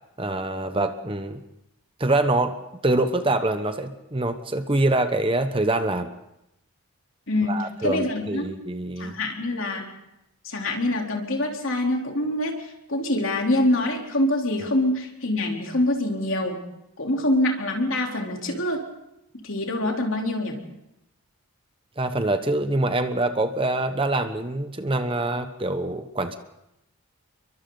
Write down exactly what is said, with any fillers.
Ờ, và ừ, thực ra nó từ độ phức tạp là nó sẽ nó sẽ quy ra cái ờ, thời gian làm. Ừ. Và Thế bây thường giờ nhá, thì, thì chẳng hạn như là chẳng hạn như là cầm cái website nó cũng ấy, cũng chỉ là như em nói đấy, không có gì, không hình ảnh thì không có gì nhiều, cũng không nặng lắm, đa phần là chữ thôi, thì đâu đó tầm bao nhiêu nhỉ? đa phần là chữ, nhưng mà em đã có đã làm đến chức năng ờ, kiểu quản trị